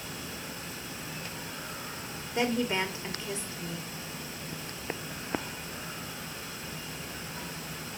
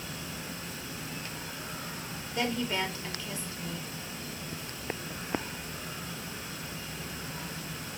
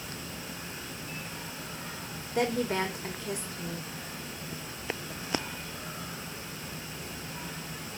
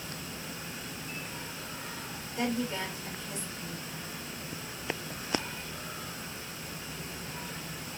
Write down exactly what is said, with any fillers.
Then he bent and kissed me.